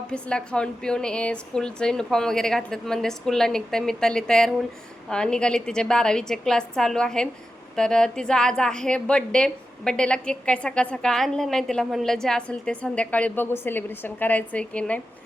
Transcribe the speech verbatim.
ऑफिसला खाऊन पिऊन स्कूलचं युनिफॉर्म वगैरे घातलं म्हणजे स्कूलला निघतं. मिताली तयार होऊन निघाली. तिचे बारावीचे क्लास चालू आहेत. तर तिचा आज आहे बड्डे. बड्डेला केक काय सकाळ सकाळ आणलं नाही. तिला म्हणलं जे असेल ते संध्याकाळी बघू सेलिब्रेशन करायचं आहे की नाही.